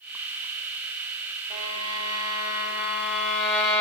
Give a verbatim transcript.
(no speech)